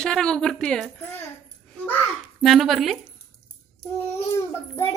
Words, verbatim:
ಹುಷಾರಾಗಿ ಹೋಗಿ ಬರ್ತೀಯ. ನಾನು ಬರ್ಲಿ?